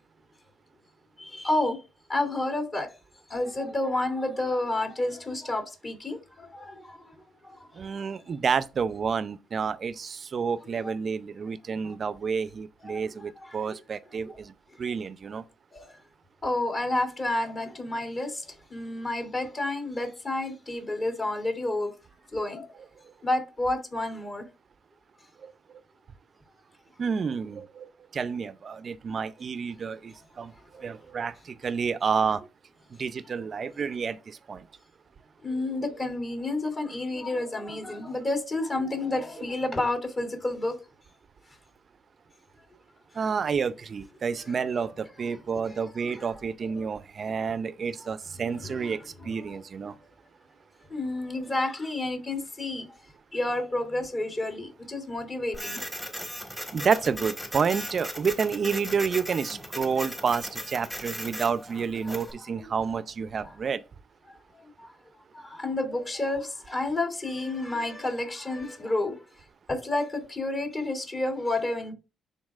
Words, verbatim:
Oh, I've heard of that. Is it the one with the artist who stopped speaking? Mm, that's the one. Uh, it's so cleverly written. The way he plays with perspective is brilliant, you know. Oh, I'll have to add that to my list. Mm, My bedtime bedside table is already overflowing. But what's one more? Hmm. Tell me about it. My e-reader is com- uh, practically a digital library at this point. Mm, the convenience of an e-reader is amazing, but there's still something that feel about a physical book. Uh, I agree. The smell of the paper, the weight of it in your hand, it's a sensory experience, you know. Mm, exactly, and you can see your progress visually, which is motivating. That's a good point. Uh, With an e reader, you can scroll past chapters without really noticing how much you have read. And the bookshelves, I love seeing my collections grow. It's like a curated history of what I've